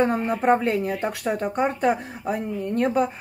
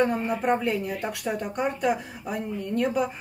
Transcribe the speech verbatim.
направлении. Так что эта карта неба